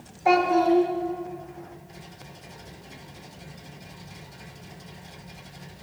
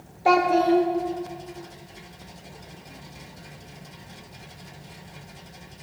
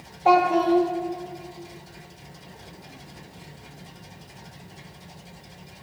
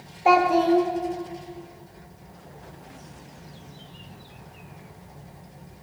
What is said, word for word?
Daddy.